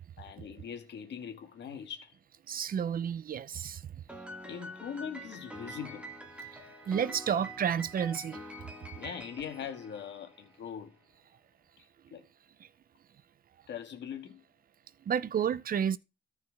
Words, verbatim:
and India is getting recognized. Slowly, yes. Improvement is visible. Let's talk transparency. Yeah, India has uh, improved like traceability. But gold trace